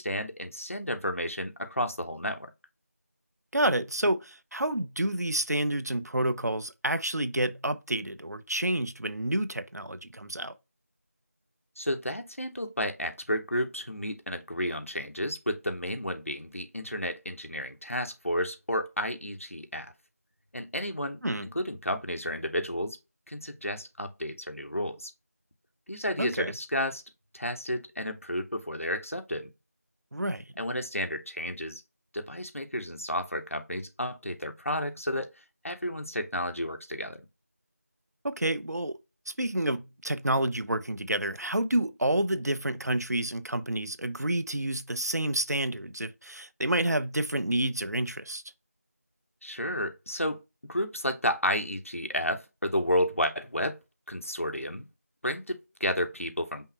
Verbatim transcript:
understand and send information across the whole network. Got it. So, how do these standards and protocols actually get updated or changed when new technology comes out? So that's handled by expert groups who meet and agree on changes, with the main one being the Internet Engineering Task Force, or I E T F. And anyone, Hmm, including companies or individuals, can suggest updates or new rules. These ideas are okay. discussed, tested, and approved before they're accepted. Right. And when a standard changes, device makers and software companies update their products so that everyone's technology works together. Okay, well, speaking of technology working together, how do all the different countries and companies agree to use the same standards if they might have different needs or interests? Sure. So groups like the I E T F or the World Wide Web Consortium bring together people from